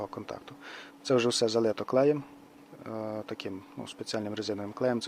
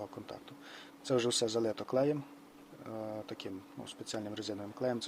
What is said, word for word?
контакту. Це вже все залито клеєм, таким ну, спеціальним резиновим клеєм.